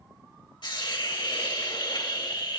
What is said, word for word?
(no speech)